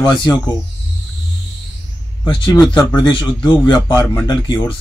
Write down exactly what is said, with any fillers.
वासियों को पश्चिमी उत्तर प्रदेश उद्योग व्यापार मंडल की ओर से